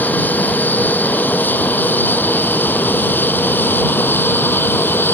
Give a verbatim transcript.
(no speech)